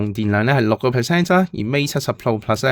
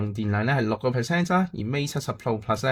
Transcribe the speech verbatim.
電量咧係六個 percent 啫，而 Mate 七十 Pro Plus 咧